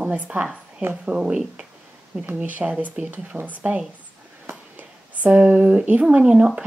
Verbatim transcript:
on this path here for a week with whom we share this beautiful space. So even when you're not